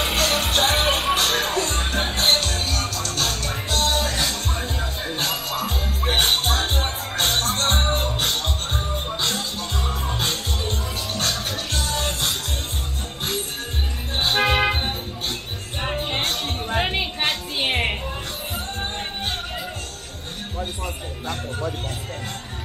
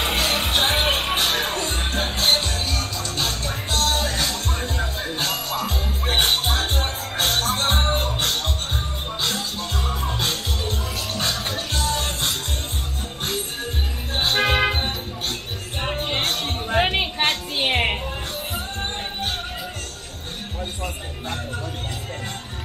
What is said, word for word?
Body constant, body constant.